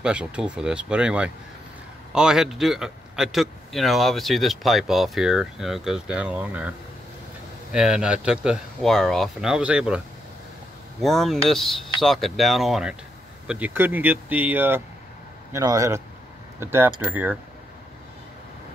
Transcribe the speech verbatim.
special tool for this. But anyway, all I had to do, I took, you know, obviously this pipe off here, you know, it goes down along there, and I took the wire off, and I was able to worm this socket down on it, but you couldn't get the uh, you know, I had a adapter here,